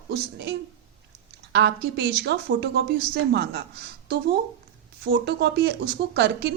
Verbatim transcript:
उसने आपके पेज का फ़ोटोकॉपी उससे मांगा, तो वो फ़ोटोकॉपी उसको करके